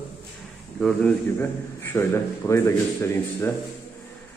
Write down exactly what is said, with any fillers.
Gördüğünüz gibi şöyle burayı da göstereyim size.